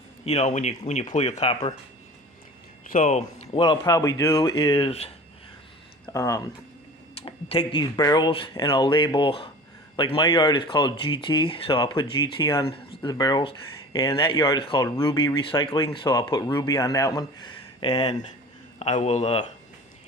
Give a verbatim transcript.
you know, when you when you pull your copper. So what I'll probably do is um, take these barrels and I'll label, like my yard is called G T, so I'll put G T on the barrels, and that yard is called Ruby Recycling, so I'll put Ruby on that one, and I will uh,